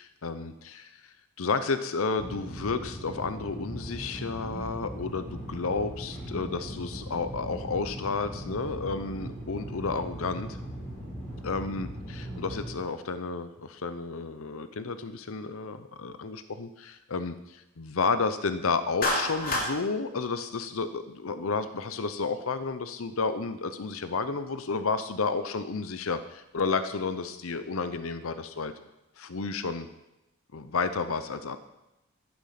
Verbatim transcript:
Ähm, du sagst jetzt, äh, du wirkst auf andere unsicher oder du glaubst, äh, dass du's au auch ausstrahlst, ne, ähm, und oder arrogant. Ähm, und du hast jetzt, äh, auf deine auf deine Kindheit so 'n bisschen, äh, angesprochen. Ähm, war das denn da auch schon so? Also, dass dass du da oder hast hast du das so auch wahrgenommen, dass du da un als unsicher wahrgenommen wurdest oder warst du da auch schon unsicher? Oder lag's nur daran, dass es dir unangenehm war, dass du halt früh schon weiter warst als a